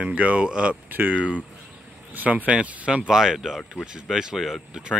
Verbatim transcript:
and go up to some fancy, some viaduct, which is basically a, the train